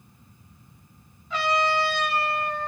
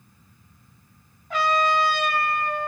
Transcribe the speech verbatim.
(no speech)